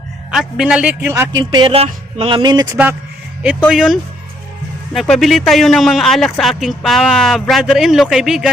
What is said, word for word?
At binalik yung aking pera mga minutes back. Ito yun. Nagpabili tayo ng mga alak sa aking uh, brother-in-law, kaibigan.